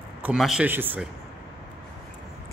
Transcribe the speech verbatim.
קומה שש עשרה.